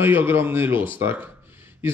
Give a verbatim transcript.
No i ogromny luz, tak?